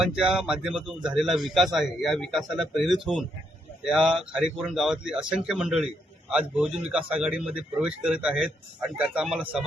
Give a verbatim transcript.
माध्यमातून झालेला विकास आहे, या विकासाला प्रेरित होऊन या खारेकुरण गावातली असंख्य मंडळी आज बहुजन विकास आघाडीमध्ये प्रवेश करत आहेत आणि त्याचा आम्हाला